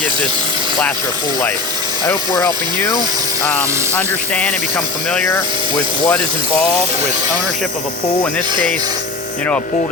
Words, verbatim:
give this blaster a full life. I hope we're helping you um, understand and become familiar with what is involved with ownership of a pool. In this case, you know, a pool